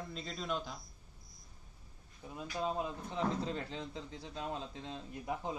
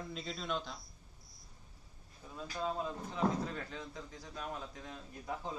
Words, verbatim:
Negative नव्हता. तर नंतर आम्हाला दुसरा मित्र भेटल्यानंतर त्याच्यात आम्हाला त्यानं हे दाखवलं